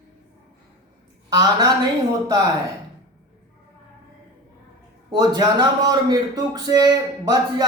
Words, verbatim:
आना नहीं होता है, वो जन्म और मृत्यु से बच जा